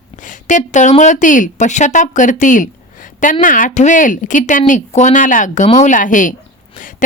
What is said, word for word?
ते तळमळतील, पश्चाताप करतील. त्यांना आठवेल की त्यांनी कोणाला गमावलं आहे.